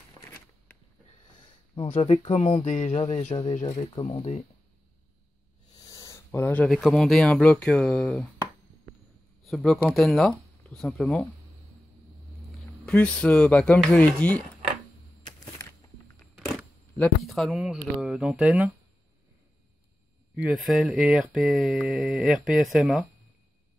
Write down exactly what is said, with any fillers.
Non, j'avais commandé, j'avais, j'avais, j'avais commandé. Voilà, j'avais commandé un bloc, euh, ce bloc antenne là, tout simplement. Plus, euh, bah, comme je l'ai dit, la petite rallonge d'antenne U F L et R P, R P S M A.